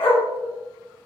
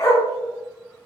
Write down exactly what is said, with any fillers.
(no speech)